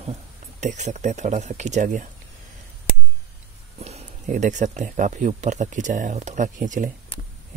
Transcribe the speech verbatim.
देख सकते हैं थोड़ा सा खींचा गया, ये देख सकते हैं काफी ऊपर तक खींचाया, और थोड़ा खींच लें।